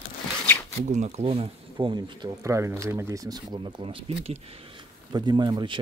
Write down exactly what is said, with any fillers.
Угол наклона. Помним, что правильно взаимодействуем с углом наклона спинки. Поднимаем рычаг.